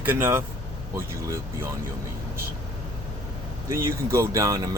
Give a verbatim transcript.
enough or you live beyond your means. Then you can go down and